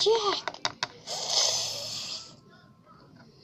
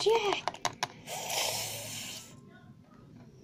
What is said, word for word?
Jack.